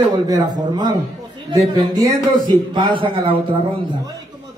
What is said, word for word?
de volver a formar, dependiendo si pasan a la otra ronda.